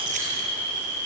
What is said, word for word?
(no speech)